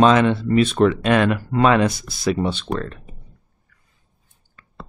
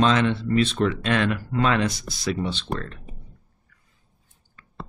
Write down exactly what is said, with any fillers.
minus mu squared n minus sigma squared.